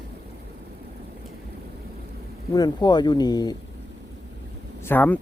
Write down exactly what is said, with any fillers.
มื้อนั้นพ่ออยู่นี่สาม